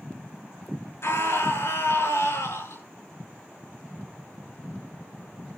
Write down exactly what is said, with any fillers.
(no speech)